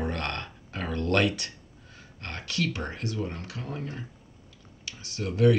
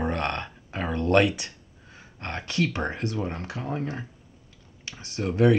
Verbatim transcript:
our, uh, our light uh, keeper is what I'm calling her. So very